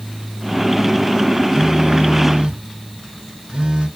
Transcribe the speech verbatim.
(no speech)